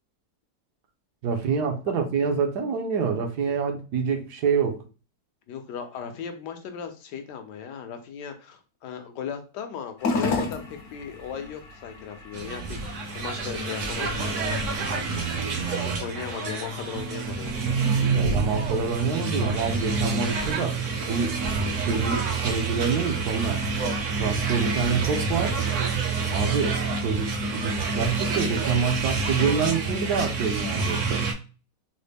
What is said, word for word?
Rafinha attı. Rafinha zaten oynuyor. Rafinha'ya diyecek bir şey yok. Yok, Ra- Rafinha bu maçta biraz şeydi ama ya. Rafinha e, gol attı ama golden kadar pek bir olay yoktu sanki Rafinha'nın. Yani pek bu maçta şey yapamadı. Oynayamadı. O kadar oynayamadı. Ya Yamal kadar oynamadı. Yamal geçen maçta da bu sözün kalecilerinin sonuna rastgele bir tane top var. Abi çocuk yaptık da geçen maç rastgele bir daha atıyor yani.